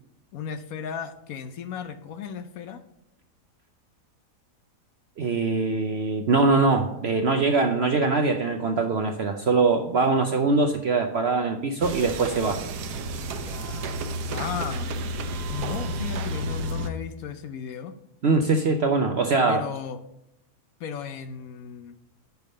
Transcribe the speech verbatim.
Una esfera que encima recogen la esfera. Eh, no, no, no, eh, no llega, no llega nadie a tener contacto con la esfera. Solo va unos segundos, se queda disparada en el piso y después se va. Ah, no, fíjate que no, no me he visto ese video. Mm, sí, sí, está bueno. O sea, Pero, pero en,